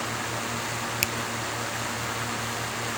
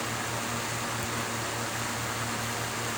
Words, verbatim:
(no speech)